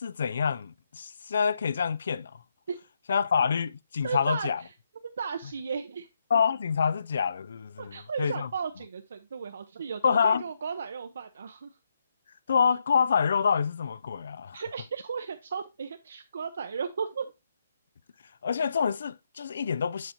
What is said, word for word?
是怎样？现在可以这样骗哦？现在法律警察都假的，这是大戏耶！啊，警察是假的，是不是？会想报警的程度也好气哦！对啊，给我瓜仔肉饭啊！对啊，瓜仔肉到底是什么鬼啊？我也超讨厌瓜仔肉。而且重点是，就是一点都不咸